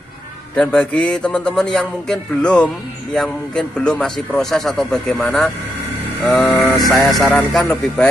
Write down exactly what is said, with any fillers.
Dan bagi teman-teman yang mungkin belum, yang mungkin belum masih proses atau bagaimana, eh, saya sarankan lebih baik